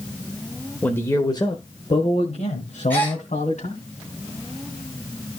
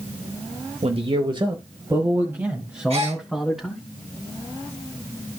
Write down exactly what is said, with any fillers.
When the year was up, Bobo again sought out Father Time.